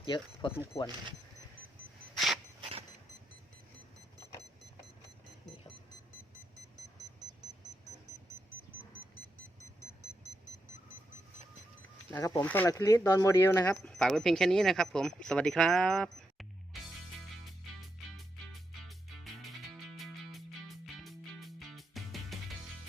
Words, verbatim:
เยอะพอสมควรนี่ครับนะครับผมสำหรับคลิปดอนโมเดลนะครับฝากไว้เพียงแค่นี้นะครับผมสวัสดีครับ